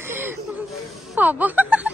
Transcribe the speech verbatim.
বাবা